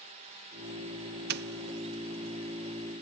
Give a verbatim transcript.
(no speech)